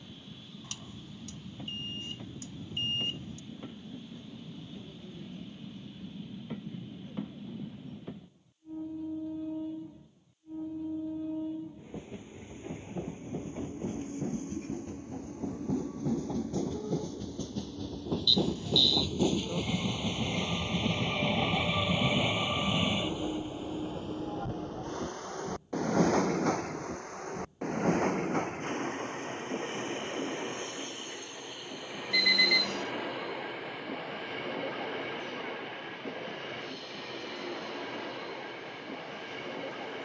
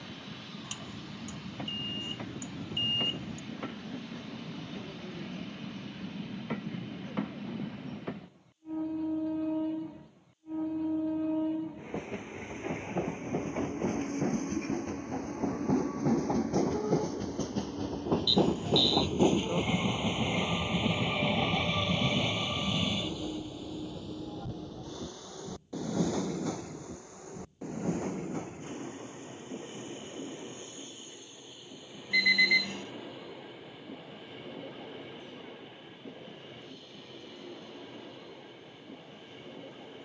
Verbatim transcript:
(no speech)